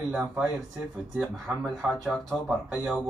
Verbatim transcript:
Finland Fire Chief Dick Mohammed Haji October ayaa